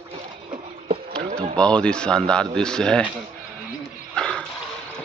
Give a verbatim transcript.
तो बहुत ही शानदार दृश्य है।